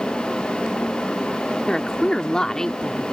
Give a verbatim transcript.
They're a queer lot, ain't they?